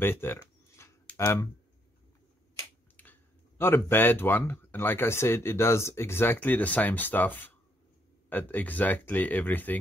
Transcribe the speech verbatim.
better. Um, not a bad one. And like I said, it does exactly the same stuff at exactly everything.